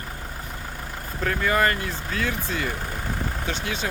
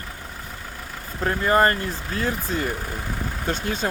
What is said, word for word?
в преміальній збірці, точніше